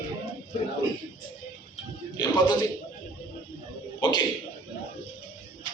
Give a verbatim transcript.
ఏం పద్ధతి? ఓకే,